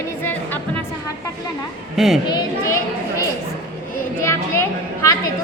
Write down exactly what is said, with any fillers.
जर आपण असा हात टाकला ना, हे जे जे आपले हात आहेत